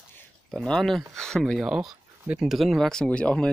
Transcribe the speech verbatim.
Banane haben wir ja auch mittendrin wachsen, wo ich auch mal